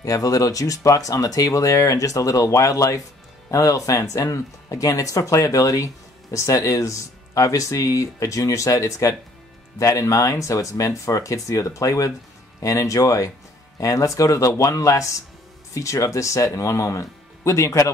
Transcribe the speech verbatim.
We have a little juice box on the table there, and just a little wildlife, and a little fence. And again, it's for playability. The set is obviously a junior set. It's got that in mind, so it's meant for kids to be able to play with and enjoy. And let's go to the one last feature of this set in one moment with the incredible